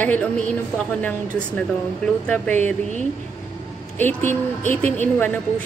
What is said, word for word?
Dahil umiinom po ako ng juice na to, Gluta Berry, eighteen in one na po siya.